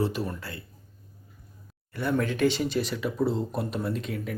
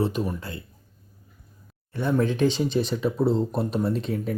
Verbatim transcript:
జరుగుతూ ఉంటాయి. ఇలా మెడిటేషన్ చేసేటప్పుడు కొంతమందికి ఏంటంటే